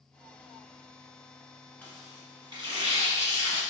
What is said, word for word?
(no speech)